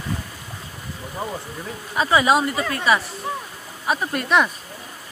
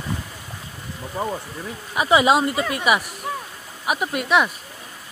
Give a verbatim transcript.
Mabawas, dire? Ato, laon dito pikas. Ato pikas.